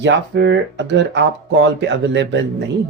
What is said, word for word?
या फिर अगर आप कॉल पे अवेलेबल नहीं